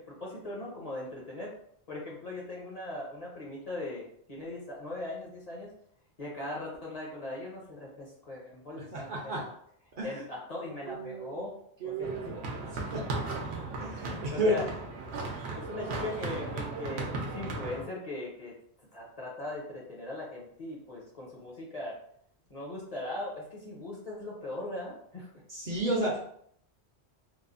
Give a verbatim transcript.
propósito, ¿no? Como de entretener. Por ejemplo, yo tengo una, una primita de, tiene diez, nueve años, diez años, y a cada rato anda con la de yo no sé, refresco de bolsa. El ató y me la pegó. ¿Qué? O sea, o sea, es una chica que, que, que es un influencer que, que trata de entretener a la gente y pues con su música no gustará. Es que si gusta es lo peor, ¿verdad? Sí, o sea,